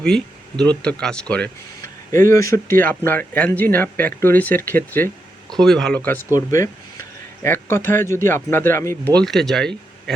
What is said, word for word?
খুবই দ্রুত কাজ করে। এই ওষুধটি আপনার অ্যাঞ্জিনা পেক্টোরিসের ক্ষেত্রে খুবই ভালো কাজ করবে। এক কথায় যদি আপনাদের আমি বলতে যাই,